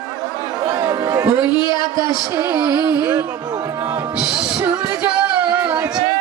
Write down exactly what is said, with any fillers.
ওই আকাশে সূর্য